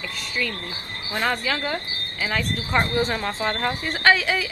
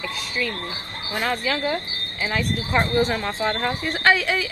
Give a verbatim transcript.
Extremely. When I was younger and I used to do cartwheels in my father's house, he said, hey, hey,